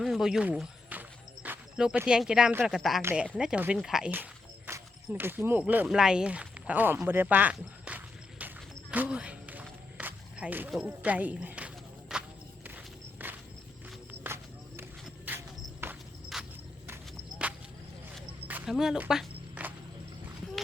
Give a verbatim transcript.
มันบ่อยู่ลูกไปเทียงกีดามตัวกระตากแดดน่าจะเป็นไข่มันก็ขี้มูกเริ่มไหลถ้าอ้อมบริปะไข่ก็อุกใจเลยเมื่อลูกปะ